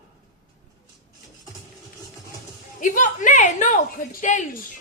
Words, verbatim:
Ιβο... Ναι, εννοώ, επιτέλους.